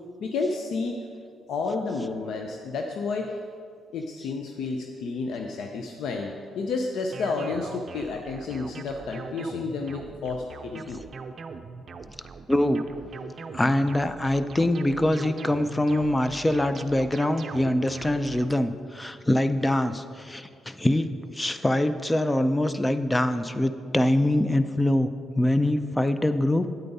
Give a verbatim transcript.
We can see all the movements. That's why it seems feels clean and satisfying. You just trust the audience to pay attention instead of confusing them with fast editing. True. And uh, I think because he comes from a martial arts background, he understands rhythm like dance. His fights are almost like dance with timing and flow. When he fight a group,